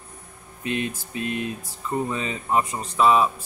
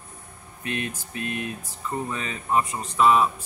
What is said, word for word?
feed speeds, coolant, optional stops.